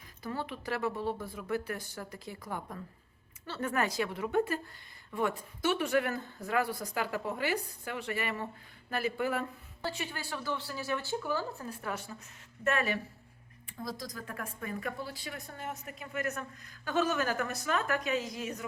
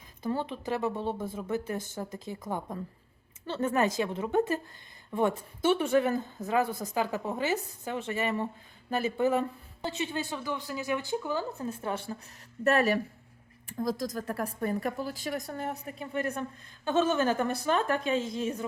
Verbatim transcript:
Тому тут треба було би зробити ще такий клапан. Ну, не знаю, чи я буду робити. От. Тут уже він зразу зі старта погриз, це вже я йому наліпила. Чуть вийшов довше, ніж я очікувала, ну це не страшно. Далі, от тут от така спинка вийшла у нього з таким вирізом. Горловина там йшла, так я її зробила.